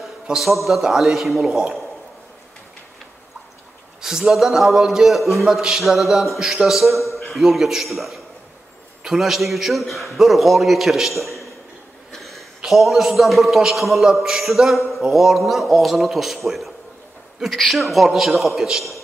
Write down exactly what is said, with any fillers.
fasaddat alayhimul g'or. Sizlardan avvalgi ummat kishilaridan uchtasi yo'lga tushdilar. Tunashlik uchun bir g'orga kirishdi. Tog'ning ustidan bir tosh qimirlab tushdi-da, g'orni og'zini to'sib qo'ydi. uch kishi g'orning ichida qolib ketishdi.